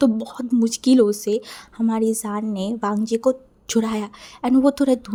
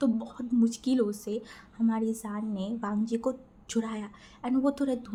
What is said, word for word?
तो बहुत मुश्किलों से हमारी जान ने वांग जी को छुड़ाया एंड वो थोड़ा